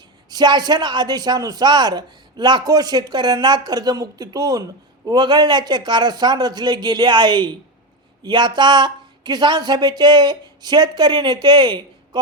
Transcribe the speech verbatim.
शासन आदेशानुसार लाखो शेतकऱ्यांना कर्जमुक्तीतून वगळण्याचे कारस्थान रचले गेले आहे. याचा किसान सभेचे शेतकरी नेते